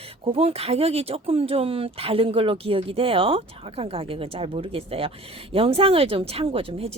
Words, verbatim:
그건 가격이 조금 좀 다른 걸로 기억이 돼요. 정확한 가격은 잘 모르겠어요. 영상을 좀 참고 좀 해주세요.